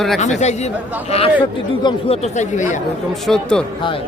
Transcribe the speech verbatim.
আমি চাইছি আটষট্টি, দুই কম সত্তর চাইছি ভাইয়া। দুই কম সত্তর। হ্যাঁ